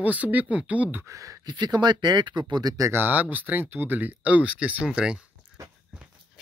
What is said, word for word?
Eu vou subir com tudo, que fica mais perto para eu poder pegar água, os trem tudo ali. Oh, eu esqueci um trem.